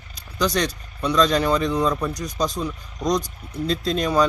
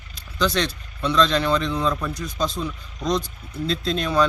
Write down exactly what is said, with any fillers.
तसेच पंधरा जानेवारी दोन हजार पंचवीस पासून रोज नित्यनियमाने